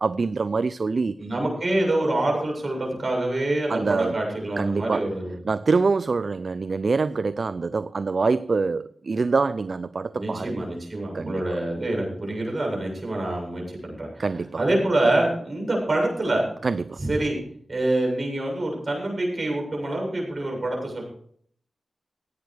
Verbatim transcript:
அப்படின்ற மாரி சொல்லி நமக்கே ஏதோ ஒரு ஆறுதல் சொல்றதுக்காகவே அந்த அந்த படக்காட்சிகள் அந்த கண்டிப்பா. மாரி ஒரு நான் திரும்பவும் சொல்றேங்க. நீங்க நேரம் கிடைத்தா அந்த இத அந்த வாய்ப்பு இருந்தா நீங்க அந்த படத்த நிச்சயமா, பாருங்க. நிச்சயமா. உங்களோட கண்டிப்பா, இது எனக்கு புரிகிறது. அத நிச்சயமா நான் முயற்சி பண்றேன். கண்டிப்பா, அதேபோல இந்த படத்துல கண்டிப்பா. சரி, அ நீங்க வந்து ஒரு தன்னம்பிக்கை ஊட்டும் அளவுக்கு இப்படி ஒரு படத்த சொல்